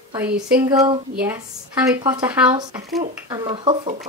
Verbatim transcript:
Are you single? Yes. Harry Potter house? I think I'm a Hufflepuff.